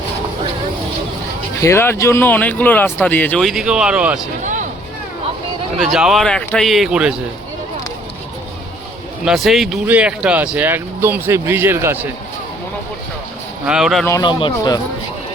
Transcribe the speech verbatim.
ফেরার জন্য অনেকগুলো রাস্তা দিয়েছে, ওই দিকেও আরও আছে, যাওয়ার একটাই এ করেছে না, সেই দূরে একটা আছে একদম সেই ব্রিজের কাছে। হ্যাঁ ওটা ন নম্বরটা।